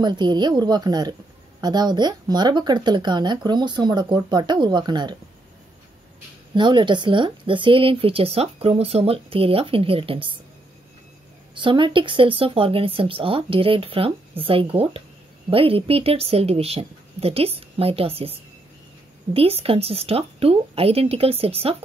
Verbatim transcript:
தியரியை உருவாக்குனாரு. அதாவது மரபு கடத்தலுக்கான குரோமோசோமோட கோட்பாட்டை உருவாக்குனாரு. Now let us learn the salient features of chromosomal theory of inheritance. Somatic cells of organisms are derived from zygote by repeated cell division, that is mitosis. These consist of two identical sets of